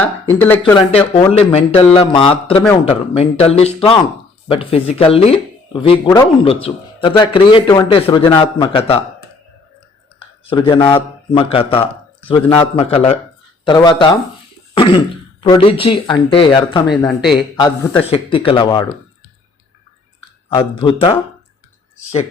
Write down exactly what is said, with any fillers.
Intellectual అంటే only మెంటల్లో మాత్రమే ఉంటారు, mentally strong but physically week కూడా ఉండొచ్చు. తర్వాత క్రియేటివ్ అంటే సృజనాత్మకత, సృజనాత్మకత సృజనాత్మకల. తర్వాత ప్రొడిజీ అంటే అర్థం ఏంటంటే అద్భుత శక్తి కలవాడు, అద్భుత శక్తి